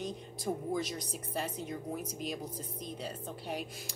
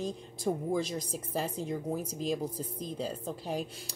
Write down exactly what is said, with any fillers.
towards your success, and you're going to be able to see this, okay?